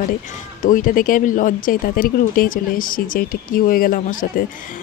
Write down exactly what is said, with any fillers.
পারে। তো ওইটা দেখে আমি লজ্জায় তাড়াতাড়ি করে উঠেই চলে এসেছি যে এটা কী হয়ে গেল আমার সাথে।